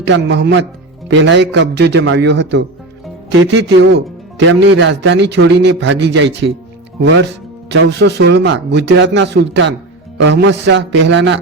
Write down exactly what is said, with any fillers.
સુલતાન મહંમદ પહેલાએ કબજો જમાવ્યો હતો, તેથી તેઓ તેમની રાજધાની છોડીને ભાગી જાય છે. વર્ષ ચૌદસો સોળમાં ગુજરાતના સુલતાન અહમદ શાહ પહેલાના